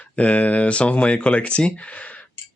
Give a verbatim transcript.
są w mojej kolekcji.